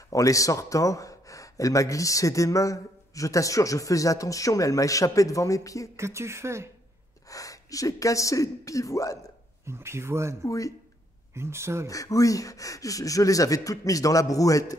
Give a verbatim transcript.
En les sortant, elle m'a glissé des mains. Je t'assure, je faisais attention, mais elle m'a échappé devant mes pieds. Qu'as-tu fait? J'ai cassé une pivoine. Une pivoine? Oui. Une seule? Oui, je, je les avais toutes mises dans la brouette.